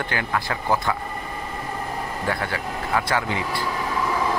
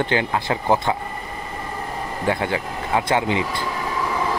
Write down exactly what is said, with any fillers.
Train আসার কথা, দেখা যাক আর চার মিনিট।